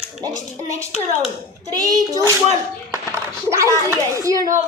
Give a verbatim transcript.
Next, next round. Three, two, one. Guys, you know.